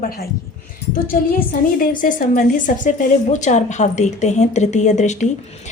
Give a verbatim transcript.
बढ़ाइए। तो चलिए शनिदेव से संबंधित सबसे पहले वो चार भाव देखते हैं। तृतीय दृष्टि,